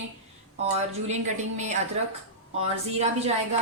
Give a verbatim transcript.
और Julian cutting में अदरक और ज़ीरा भी जाएगा।